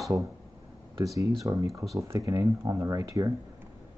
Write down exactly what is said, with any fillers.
disease or mucosal thickening on the right here.